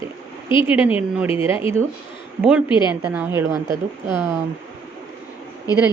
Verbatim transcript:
ಈ ಗಿಡ ನೀವು ನೋಡಿದ್ದೀರಾ, ಇದು ಬೋಳ್ಪೀರೆ ಅಂತ ನಾವು ಹೇಳುವಂಥದ್ದು. ಇದರಲ್ಲಿ